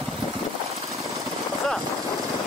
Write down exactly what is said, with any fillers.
What's up?